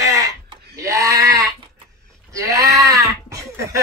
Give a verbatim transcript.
Yeah. Yeah.